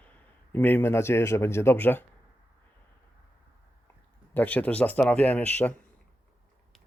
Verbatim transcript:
i miejmy nadzieję, że będzie dobrze. Jak się też zastanawiałem jeszcze,